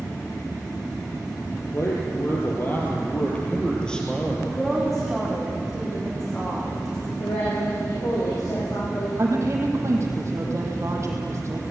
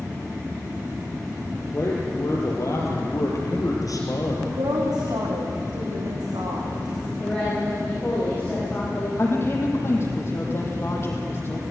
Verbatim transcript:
Wait, we're the laugh, we're you were the smile. The girl was startled to hear him sob. The red foolish and properly. Are you even acquainted with your dead lodger, Mister?